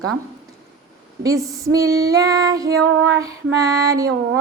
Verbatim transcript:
ബിസ്മില്ലാഹിർ റഹ്മാനിർ